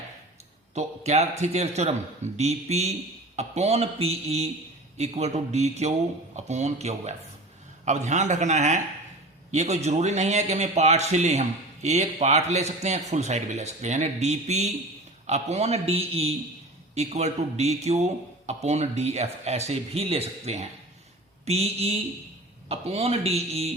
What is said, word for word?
तो क्या थी theorem, DP upon PE equal to D Q upon Q F. अब ध्यान रखना है, ये कोई जरूरी नहीं है कि हमें पार्ट से लें, हम एक पार्ट ले सकते हैं, एक फुल साइड भी ले सकते हैं, यानी DP upon DE equal to D Q upon D F ऐसे भी ले सकते हैं। PE upon DE